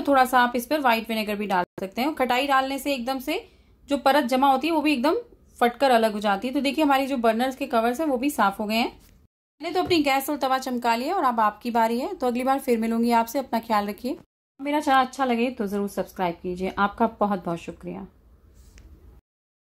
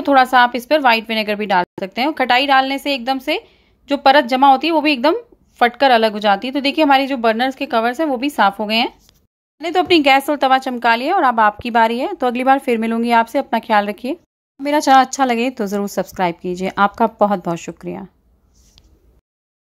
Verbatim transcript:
थोड़ा सा आप इस पर व्हाइट विनेगर भी डाल सकते हैं। खटाई डालने से एकदम से जो परत जमा होती है वो भी एकदम फटकर अलग हो जाती है। तो देखिए हमारी जो बर्नर्स के कवर्स हैं वो भी साफ हो गए हैं। मैंने तो अपनी गैस और तवा चमका लिया और अब आपकी बारी है। तो अगली बार फिर मिलूंगी आपसे। अपना ख्याल रखिए। मेरा चैनल अच्छा लगे तो ज़रूर सब्सक्राइब कीजिए। आपका बहुत बहुत शुक्रिया।